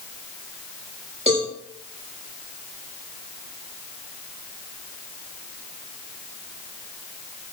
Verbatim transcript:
(no speech)